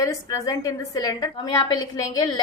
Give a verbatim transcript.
Is present in the cylinder. हम यहाँ पे लिख लेंगे